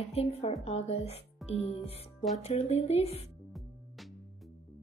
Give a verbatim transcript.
My theme for August is water lilies.